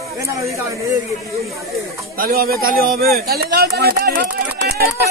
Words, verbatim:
তালি হবে তালি হবে তালি দাও তালি দাও